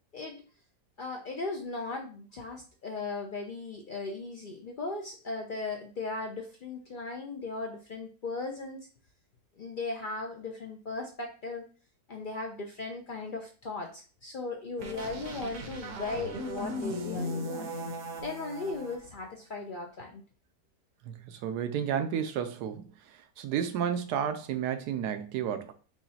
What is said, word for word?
it uh, it is not just uh, very uh, easy, because uh, the they are different client, they are different persons, they have different perspective, and they have different kind of thoughts. So you really want to guide what they really want, then only you will satisfy your client. Okay, so waiting can be stressful. So this mind starts imagining negative outcome.